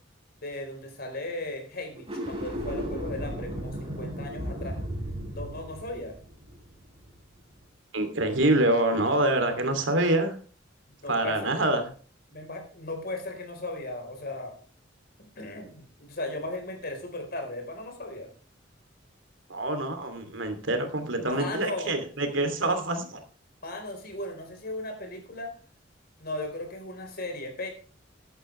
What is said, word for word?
de donde sale Haymitch cuando él fue a los Juegos del Hambre, como cincuenta años atrás. No, no, no sabía. Increíble, o no, de verdad que no sabía. No puede Para ser, nada. me pa- no puede ser que no sabía. O sea, o sea, yo más bien me enteré súper tarde. De pana no sabía. No, no, me entero completamente de Mano, que, de que eso va a pasar. mano, sí, bueno, no sé si es una película. No, yo creo que es una serie. Pe-